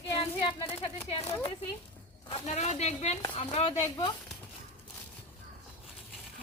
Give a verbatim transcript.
আনছি আপনাদের সাথে শেয়ার করতেছি, আপনারাও দেখবেন আমরাও দেখবো।